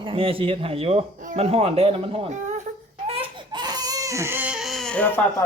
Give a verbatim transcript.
แม่สิเฮ็ดให้อยู่มันฮ้อนเด้นะมันฮ้อนเออป้า